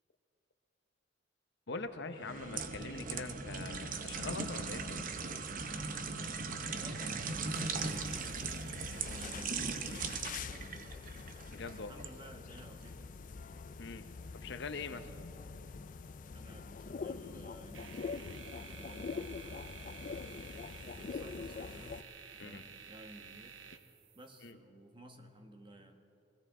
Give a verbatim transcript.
بقول لك صحيح يا عم، ما تكلمني كده، انت شغال اصلا ولا ايه؟ بجد والله. الحمد لله الدنيا لطيفة. امم طب شغال ايه مثلا؟ أنا في مجال الإنجينير، السايبر سيكيورتي، امم يعني إنجينير بس، امم وفي مصر الحمد لله يعني.